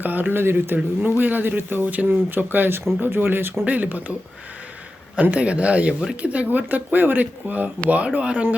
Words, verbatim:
కారులో తిరుగుతాడు, నువ్వు ఎలా తిరుగుతావు? చిన్న చొక్కా వేసుకుంటావు, జోలు వేసుకుంటూ వెళ్ళిపోతావు, అంతే కదా. ఎవరికి ఎవరు తక్కువ ఎవరు ఎక్కువ? వాడు ఆ రంగం